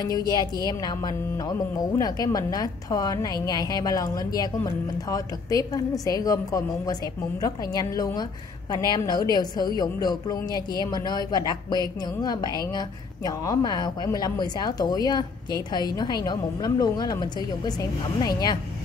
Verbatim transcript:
Như da chị em nào mình nổi mụn mủ nè, cái mình á thoa cái này ngày hai ba lần lên da của mình, mình thoa trực tiếp á, nó sẽ gom cồi mụn và xẹp mụn rất là nhanh luôn á. Và nam nữ đều sử dụng được luôn nha chị em mình ơi. Và đặc biệt những bạn nhỏ mà khoảng mười lăm mười sáu tuổi á, vậy thì nó hay nổi mụn lắm luôn á, là mình sử dụng cái sản phẩm này nha.